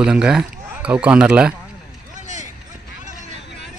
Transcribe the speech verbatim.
கவு கார்னரில்